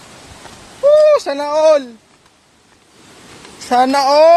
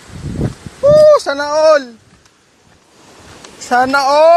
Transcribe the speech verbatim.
Woo! Sana all! Sana all!